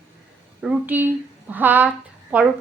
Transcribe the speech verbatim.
রুটি, ভাত, পরোটা